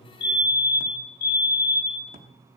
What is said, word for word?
(no speech)